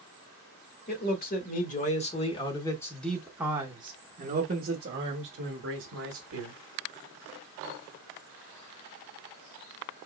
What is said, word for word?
It looks at me joyously out of its deep eyes and opens its arms to embrace my spirit.